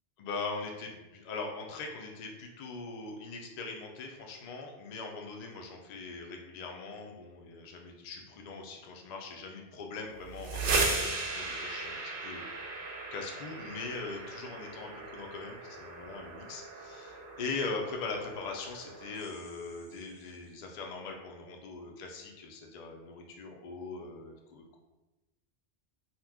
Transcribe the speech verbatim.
Bah, on était b alors en trek, on était plutôt inexpérimentés franchement, mais en randonnée, moi j'en fais régulièrement. Bon, il y a jamais je suis prudent aussi quand je marche, j'ai jamais eu de problème vraiment en randonnée, même si bon des fois je suis un petit peu casse-cou, mais heu, toujours en étant un peu prudent quand même. C'est voilà un mix et heu, après, bah, la préparation c'était, heu, des les affaires normales pour une rando, heu, classique, c'est-à-dire, heu, nourriture, eau, heu, co co